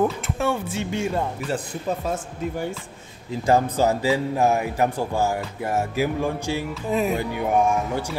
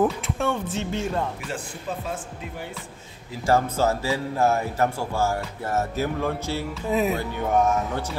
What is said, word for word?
twelve G B RAM. It's a super fast device in terms, and then uh, in terms of uh, uh, game launching, hey. when you are launching